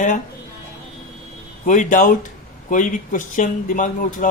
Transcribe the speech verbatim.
कोई डाउट, कोई भी क्वेश्चन दिमाग में उठ रहा